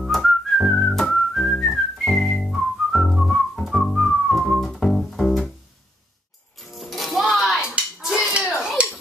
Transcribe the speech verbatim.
One, two,